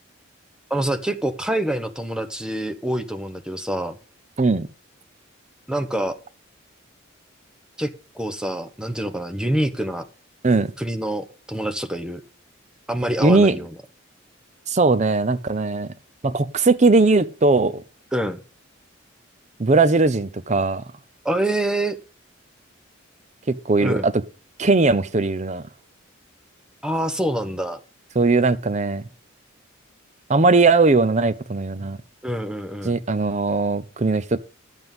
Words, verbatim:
あのさ、結構海外の友達多いと思うんだけどさ、うん。なんか結構さ、なんていうのかな、ユニークなうん。国の友達とかいる？あんまり会ユニ、わないような。そうね、なんかね、まあ、国籍で言うと、うん。ブラジル人とかあ、え結構いる。あーうん。と、ケニアも一人いるな。ああ、そうなんだ。そういうなんかね、あまり会うようなないことのような、うんうんうじ、ん。あのー国の人